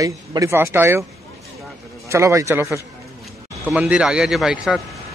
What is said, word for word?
बड़ी फास्ट आए हो। चलो भाई चलो फिर। तो मंदिर आ गया जी भाई के साथ।